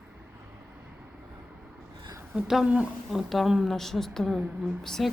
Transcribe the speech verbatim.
Отам, отам на шостому